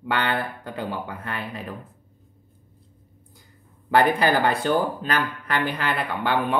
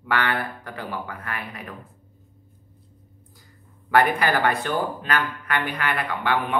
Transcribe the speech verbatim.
ba ta trừ một bằng hai, cái này đúng. Bài tiếp theo là bài số năm, hai mươi hai ta cộng ba mươi mốt